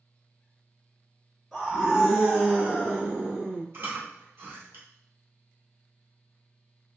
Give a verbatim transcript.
(no speech)